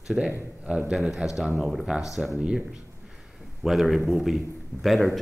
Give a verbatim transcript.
today uh, than it has done over the past seventy years. Whether it will be better to